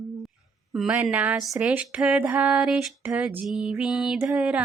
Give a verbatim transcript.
मना श्रेष्ठ धारिष्ठ जीवी धरा